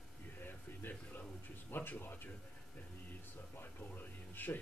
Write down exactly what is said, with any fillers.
You have a nebula which is much larger and is uh, bipolar in shape.